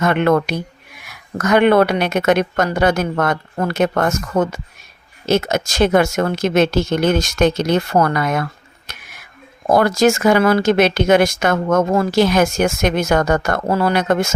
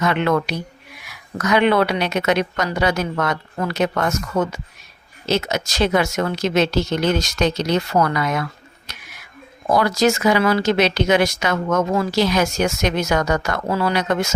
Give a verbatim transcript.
घर लौटी। घर लौटने के करीब पंद्रह दिन बाद उनके पास खुद एक अच्छे घर से उनकी बेटी के लिए रिश्ते के लिए फ़ोन आया, और जिस घर में उनकी बेटी का रिश्ता हुआ वो उनकी हैसियत से भी ज़्यादा था। उन्होंने कभी